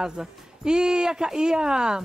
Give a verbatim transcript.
casa. E a, e a